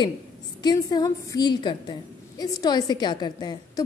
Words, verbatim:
Skin से हम feel करते हैं। इस टॉय से क्या करते हैं तो